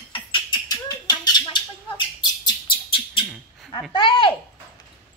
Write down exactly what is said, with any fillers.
Bánh bánh bánh không? À tê.